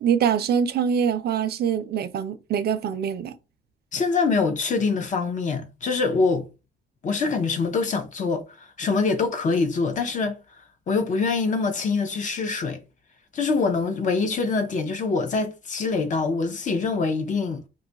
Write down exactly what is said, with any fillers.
你打算创业的话是哪方哪个方面的？现在没有确定的方面，就是我我是感觉什么都想做，什么也都可以做，但是我又不愿意那么轻易的去试水。就是我能唯一确定的点，就是我在积累到我自己认为一定